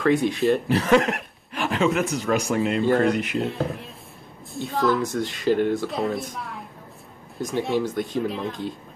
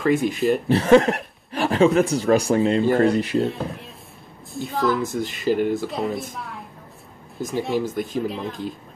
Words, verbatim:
Crazy Shit. I hope that's his wrestling name, yeah. Crazy Shit. He flings his shit at his opponents. His nickname is the Human Monkey.